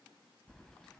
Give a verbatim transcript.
(no speech)